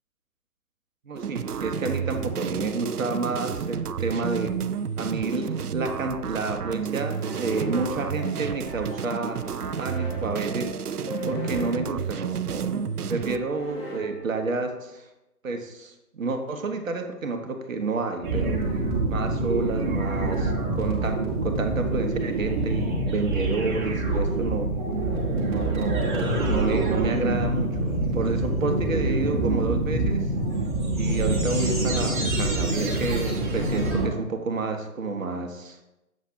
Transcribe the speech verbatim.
No, sí, es que a mí tampoco, a mí me gusta más el tema de, a mí la, can- la afluencia de mucha gente me causa pánico a veces porque no me gusta, no, no. Prefiero eh, playas, pues, no, no solitarias porque no creo que no hay, pero más solas, más con, tan, con tanta afluencia de gente y vendedores y esto no, no, no, no me, no me agrada mucho. Por eso Porti que he ido como dos veces y ahorita voy a la San Gabriel que pues siento que es un poco más, como más